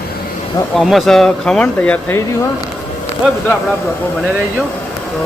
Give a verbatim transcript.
આમાં ખાવાનું તૈયાર થઈ રહ્યું હોય તો મિત્રો આપણા બ્લોગમાં બને રહેજો.